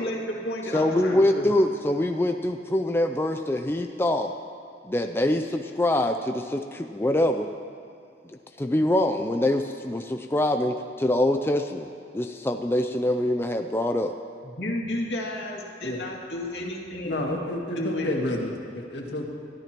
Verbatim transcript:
So we went through, so we went through proving that verse that he thought that they subscribed to the whatever to be wrong when they were subscribing to the Old Testament. This is something they should never even have brought up. You, you guys did not do anything. No, it's okay, brother. It's okay.